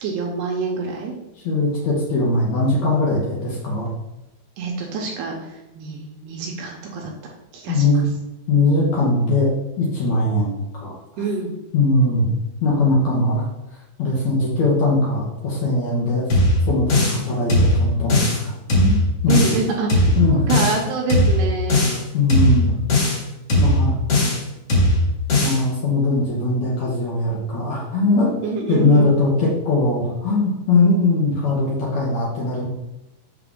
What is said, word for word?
月よんまん円ぐらい。週いちで月よんまん円、何時間ぐらいでですか？えっと、確かににじかんとかだった気がします。にじかんでいちまん円か。うん。うん、なかなかな、あれですね、時給単価ごせんえんで、その時働いてると思うんですか。あ、うん、か、そうですね。うん。まあ、まあ、その分自分で家事をやるか、ってなると結構、うん、ハードル高いなってなる